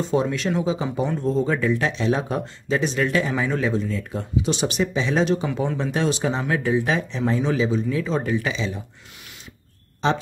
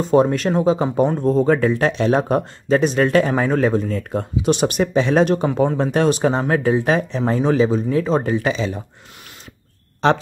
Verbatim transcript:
Formation होगा compound वो होगा डेल्टा एला का, दैट इज डेल्टा एमाइनो लेवोलिनेट का। तो सबसे पहला जो कंपाउंड बनता है उसका नाम है डेल्टा एमाइनो लेवोलिनेट और डेल्टा एला। आप